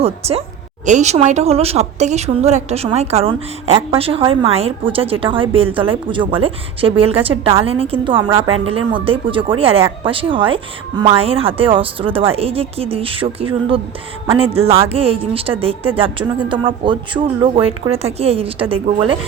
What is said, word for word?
হচ্ছে। এই সময়টা হলো সব থেকে সুন্দর একটা সময়, কারণ এক পাশে হয় মায়ের পূজা, যেটা হয় বেলতলায় পুজো বলে, সেই বেল গাছের ডাল এনে কিন্তু আমরা প্যান্ডেলের মধ্যেই পুজো করি, আর এক পাশে হয় মায়ের হাতে অস্ত্র দেওয়া। এই যে কি দৃশ্য, কি সুন্দর মানে লাগে এই জিনিসটা দেখতে, যার জন্য কিন্তু আমরা প্রচুর লোক ওয়েট করে থাকি এই জিনিসটা দেখবো বলে।